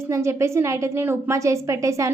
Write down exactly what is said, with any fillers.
అని చెప్పేసి నైట్ అయితే నేను ఉప్మా చేసి పెట్టేశాను.